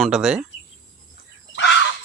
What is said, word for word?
ఉంటుంది.